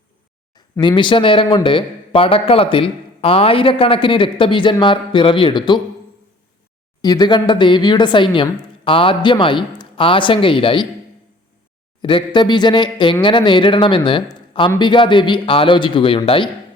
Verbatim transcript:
നിമിഷ നേരം കൊണ്ട് പടക്കളത്തിൽ ആയിരക്കണക്കിന് രക്തബീജന്മാർ പിറവിയെടുത്തു. ഇത് കണ്ട ദേവിയുടെ സൈന്യം ആദ്യമായി ആശങ്കയിലായി. രക്തബീജനെ എങ്ങനെ നേരിടണമെന്ന് അംബികാദേവി ആലോചിക്കുകയുണ്ടായി.